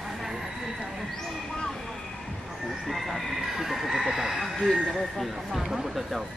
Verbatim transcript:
ที่พระพุทธเจ้ายืนจะได้พระพุทธเจ้า